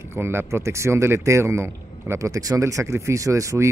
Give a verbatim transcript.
que con la protección del Eterno, con la protección del sacrificio de su Hijo,